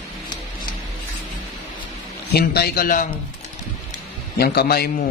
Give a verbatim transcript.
Hintay ka lang. Yung kamay mo